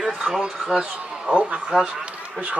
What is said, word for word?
Het grote gras, open gras,